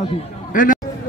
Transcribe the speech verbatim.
Amen.